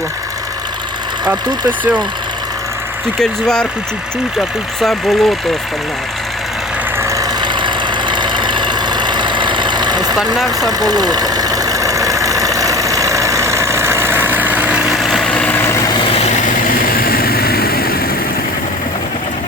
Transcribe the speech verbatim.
А тут ось тільки зверху чуть-чуть, а тут все болото остальне. Остальне все болото.